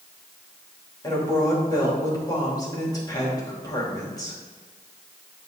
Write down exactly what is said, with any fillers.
and a broad belt with bombs in its padded compartments.